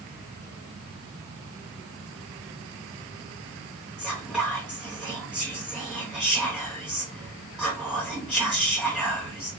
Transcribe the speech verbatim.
Sometimes the things you see in the shadows are more than just shadows.